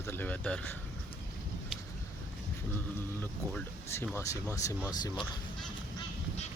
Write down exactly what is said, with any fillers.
weather full cold Seema Seema Seema Seema